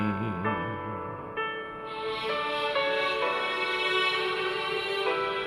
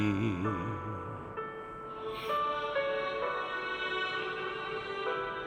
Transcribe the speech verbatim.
(no speech)